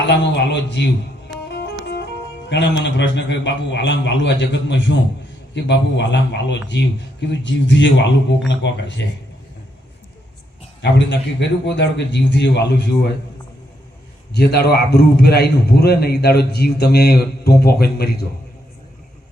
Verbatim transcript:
વાલામાં વાલો જીવ. ઘણા મને પ્રશ્ન કર્યો, બાપુ વાલામાં વાલું આ જગતમાં શું? કે બાપુ વાલામાં વાલો જીવ. કીધું જીવથી એ વાલું કોક ને કોક હશે. આપણે નક્કી કર્યું કોઈ દાડો કે જીવથી એ વાલું શું હોય? જે દાડો આબરૂ ઉપર આવીને ઊભું રહે ને એ દાડો જીવ તમે ટોપો કરીને મરી જાઓ.